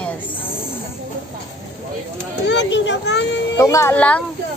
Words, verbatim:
Yes. Tunga lang.